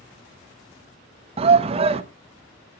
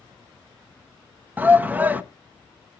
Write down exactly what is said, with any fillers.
(no speech)